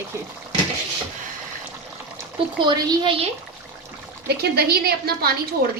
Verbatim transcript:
देखिए कुक हो रही है ये। देखिए दही ने अपना पानी छोड़ दिया।